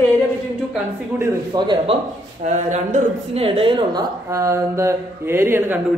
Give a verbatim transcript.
Area between two consecutive ribs. Okay, അപ്പം രണ്ട് റിബ്സിന് ഇടയിലുള്ള എന്താ ഏരിയയാണ് കണ്ടുപിടിച്ചത്.